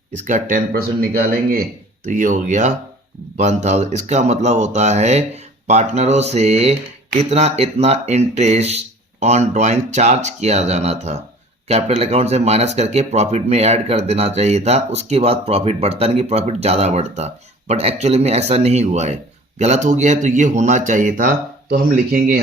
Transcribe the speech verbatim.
इसका ten percent निकालेंगे तो ये हो गया वन थाउजेंड। इसका मतलब होता है पार्टनरों से इतना इतना इंटरेस्ट ऑन ड्राइंग चार्ज किया जाना था। कैपिटल अकाउंट से माइनस करके प्रॉफिट में ऐड कर देना चाहिए था, उसके बाद प्रॉफिट बढ़ता, नहीं कि प्रॉफिट ज़्यादा बढ़ता, बट एक्चुअली में ऐसा नहीं हुआ है, गलत हो गया है। तो ये होना चाहिए था। तो हम लिखेंगे